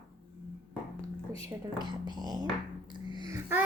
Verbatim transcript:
Düşürdüm köpeği.